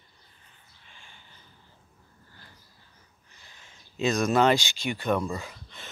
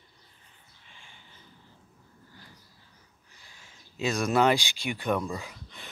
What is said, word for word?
is a nice cucumber.